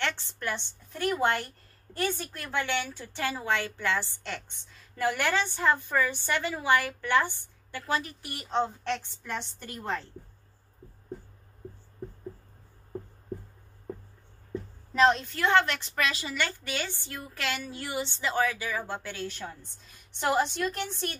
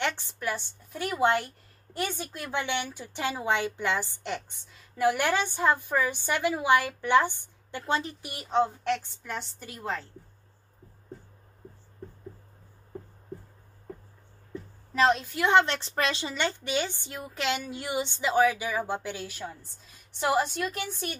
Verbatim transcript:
x plus three y is equivalent to ten y plus x. Now, let us have first seven y plus the quantity of x plus three y. Now, if you have expression like this, you can use the order of operations. So, as you can see,